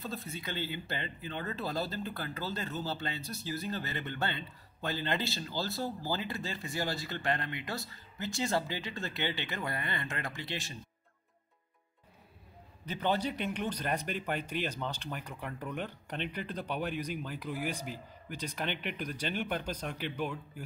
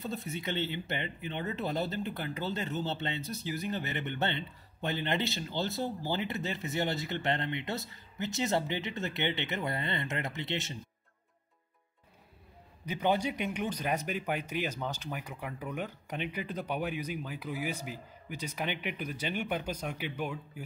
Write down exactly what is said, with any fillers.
For the physically impaired, in order to allow them to control their room appliances using a wearable band, while in addition also monitor their physiological parameters, which is updated to the caretaker via an Android application. The project includes Raspberry Pi three as master microcontroller connected to the power using micro U S B, which is connected to the general purpose circuit board